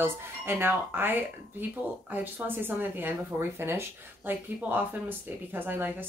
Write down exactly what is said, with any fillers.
And now I, people, I just want to say something at the end before we finish. Like, people often mistake, because I like this